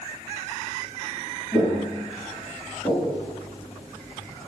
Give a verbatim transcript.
(no speech)